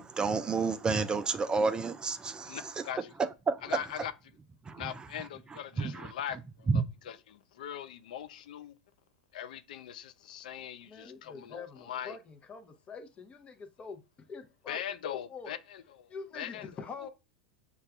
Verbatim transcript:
Don't move Bando to the audience. I got you. I got, I got you. Now, Bando, you gotta just relax, brother, because you're real emotional. Everything the sister's saying, you man, just coming off the mic. Fucking conversation. You niggas so pissed. Bando, Bando, you niggas Bando.